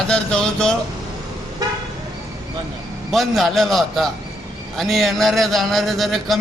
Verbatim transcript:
आधार जवळजवळ बंद झालेला होता आणि येणाऱ्या जाणाऱ्या जरा कमी